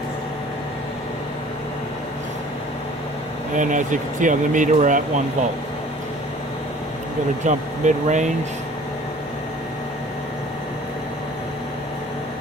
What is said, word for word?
And as you can see on the meter, we're at one volt. I'm going to jump mid-range.